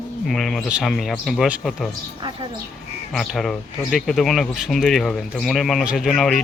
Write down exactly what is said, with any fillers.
মনের মতো স্বামী। আপনার বয়স কত? আঠারো। আঠারো। তো দেখে তো মনে খুব সুন্দরী হবেন। তো মনের মানুষের জন্য আবার